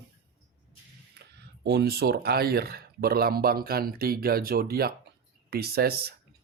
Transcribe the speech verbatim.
Unsur air berlambangkan tiga zodiak, Pisces,